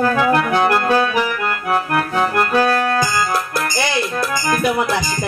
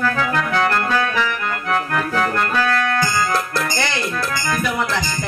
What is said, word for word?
এই যেমন রাশি